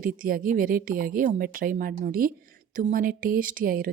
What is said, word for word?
ರೀತಿಯಾಗಿ ವೆರೈಟಿಯಾಗಿ ಒಮ್ಮೆ ಟ್ರೈ ಮಾಡಿ ನೋಡಿ, ತುಂಬಾ ಟೇಸ್ಟಿಯಾಗಿರುತ್ತೆ.